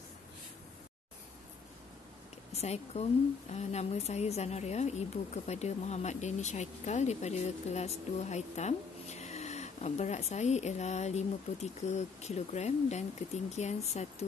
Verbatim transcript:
Assalamualaikum, uh, nama saya Zanaria, ibu kepada Muhammad Danish Haikal daripada kelas dua Haitam. Uh, berat saya ialah lima puluh tiga kilogram dan ketinggian satu